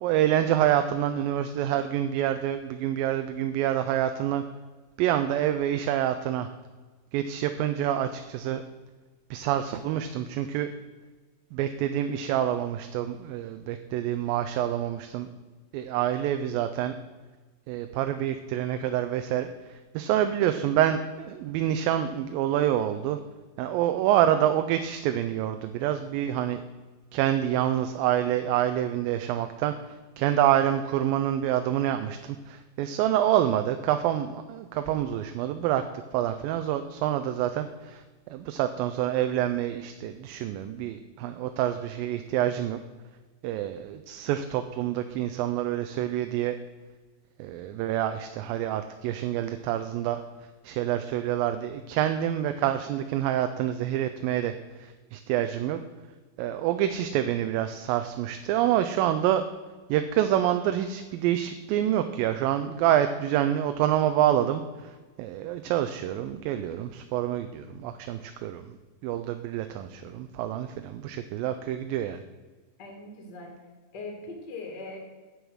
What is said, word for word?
O eğlence hayatından, üniversitede her gün bir yerde, bir gün bir yerde, bir gün bir yerde hayatından bir anda ev ve iş hayatına geçiş yapınca açıkçası bir sarsılmıştım. Çünkü beklediğim işi alamamıştım, e, beklediğim maaşı alamamıştım. E, aile evi zaten, e, para biriktirene kadar vesaire. E sonra biliyorsun ben bir nişan olayı oldu. Yani o, o arada o geçiş de beni yordu biraz. Bir hani kendi yalnız aile aile evinde yaşamaktan kendi ailemi kurmanın bir adımını yapmıştım. E sonra olmadı. Kafam kafamız uyuşmadı. Bıraktık falan filan. Zo- Sonra da zaten e, bu saatten sonra evlenmeyi işte düşünmüyorum. Bir hani o tarz bir şeye ihtiyacım yok. E, sırf toplumdaki insanlar öyle söylüyor diye e, veya işte hadi artık yaşın geldi tarzında şeyler söylüyorlar diye kendim ve karşındakinin hayatını zehir etmeye de ihtiyacım yok. E, o geçiş de beni biraz sarsmıştı ama şu anda yakın zamandır hiçbir değişikliğim yok ya. Şu an gayet düzenli otonoma bağladım. E, çalışıyorum, geliyorum, sporuma gidiyorum, akşam çıkıyorum, yolda biriyle tanışıyorum falan filan. Bu şekilde akıyor gidiyor yani. En güzel. Ee, peki e,